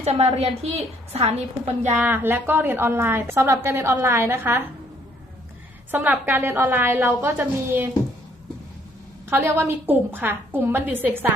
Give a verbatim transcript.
จะมาเรียนที่สถานีภูมิปัญญาและก็เรียนออนไลน์สำหรับการเรียนออนไลน์นะคะสำหรับการเรียนออนไลน์เราก็จะมีเขาเรียกว่ามีกลุ่มค่ะกลุ่มบัณฑิตศึกษา